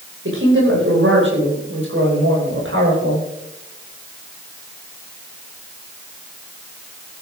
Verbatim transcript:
The kingdom of Urartu was growing more and more powerful.